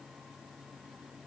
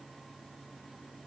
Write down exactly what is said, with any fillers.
(no speech)